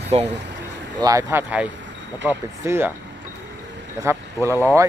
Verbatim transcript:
ทรงลายผ้าไทยแล้วก็เป็นเสื้อนะครับตัวละร้อย